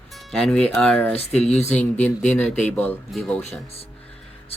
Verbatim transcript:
And we are still using din- dinner table devotions.